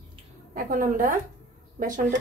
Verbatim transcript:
এখন আমরা বেসনটা